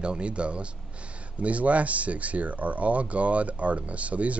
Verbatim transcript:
Don't need those. And these last six here are all god Artemis. So these